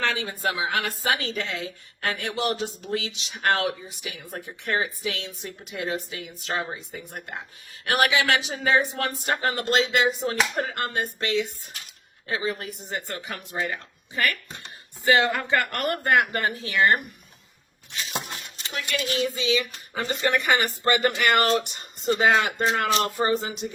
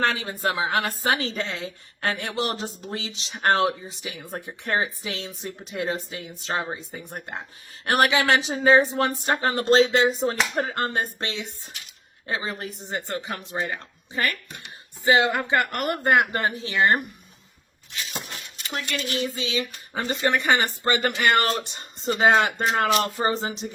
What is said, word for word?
not even summer, on a sunny day, and it will just bleach out your stains, like your carrot stains, sweet potato stains, strawberries, things like that. And like I mentioned, there's one stuck on the blade there, so when you put it on this base, it releases it so it comes right out, okay? So I've got all of that done here. Quick and easy. I'm just going to kind of spread them out so that they're not all frozen together.